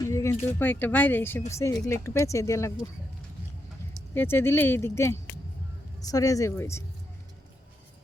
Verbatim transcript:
এই কিন্তু কয়েকটা বাইরে এসে পড়ছে, এগুলো একটু পেঁচে দিয়ে লাগবো, পেঁচে দিলে এই দিক দিয়ে সরে যাবো। এই যে